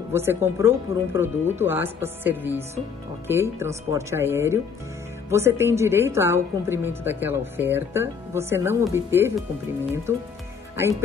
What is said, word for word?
Você comprou por um produto, aspas, serviço, ok? Transporte aéreo. Você tem direito ao cumprimento daquela oferta, você não obteve o cumprimento. A